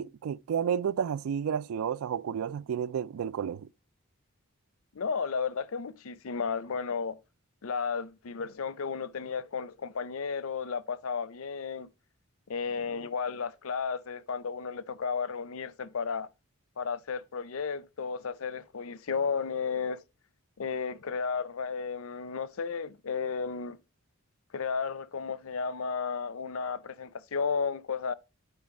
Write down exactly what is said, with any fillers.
¿Qué, qué anécdotas así graciosas o curiosas tienes de- del colegio? No, la verdad que muchísimas. Bueno, la diversión que uno tenía con los compañeros, la pasaba bien. Eh, igual las clases, cuando a uno le tocaba reunirse para, para hacer proyectos, hacer exposiciones, eh, crear, eh, no sé, eh, crear, ¿cómo se llama? Una presentación, cosas.